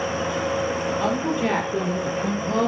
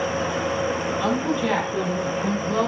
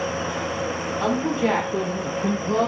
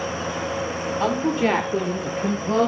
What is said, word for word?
Uncle Jack was a composed